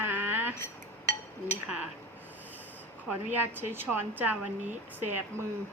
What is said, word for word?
นี่ค่ะขออนุญาตใช้ช้อนจ้าวันนี้แสบมือ